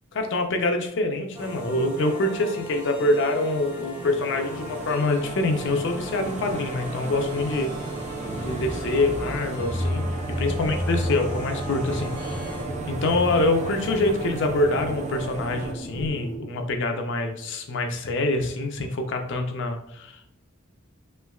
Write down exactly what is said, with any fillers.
Cara, tem uma pegada diferente, né, mano? Eu, eu curti, assim, que eles abordaram o, o personagem de uma forma diferente. Assim, eu sou viciado em quadrinho, né? Então eu gosto muito de, de D C, Marvel, assim. E principalmente D C, é o mais curto, assim. Então eu curti o jeito que eles abordaram o personagem, assim. Uma pegada mais, mais séria, assim, sem focar tanto na